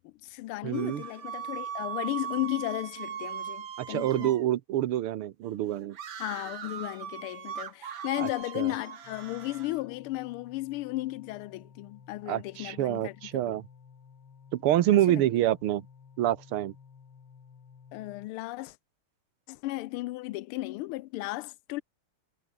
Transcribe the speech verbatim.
स गाने नहीं होते, हुँ। लाइक मतलब थोड़े अ, वर्डिंग्स उनकी ज़्यादा अच्छी लगती है मुझे। अच्छा थैंक उर्दू यू। उर उर्दू गाने उर्दू गाने। हाँ, उर्दू गाने के टाइप मतलब मैं ज़्यादातर अच्छा। नाट अ, मूवीज़ भी हो गई, तो मैं मूवीज़ भी उन्हीं की ज़्यादा देखती हूँ, अगर देखना अच्छा, मन करता है तो। अच्छा। तो कौन-सी अच्छे मूवी देखी लगते है हैं। आपने लास्ट टाइम? अ, लास्ट मैं इतनी मूवी देखती नहीं हूँ, बट लास्ट टू